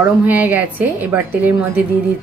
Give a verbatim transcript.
গরম হয়ে গেছে, এবার তেলের মধ্যে দিয়ে দিচ্ছি